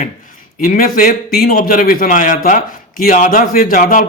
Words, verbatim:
इनमें से तीन ऑब्जर्वेशन आया था कि आधा से ज्यादा